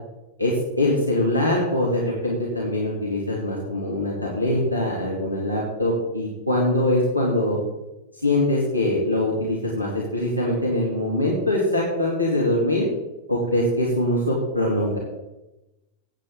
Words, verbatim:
¿Es el celular o de repente también utilizas más como una tableta, alguna laptop? ¿Y cuándo es cuando sientes que lo utilizas más? ¿Es precisamente en el momento exacto antes de dormir o crees que es un uso prolongado?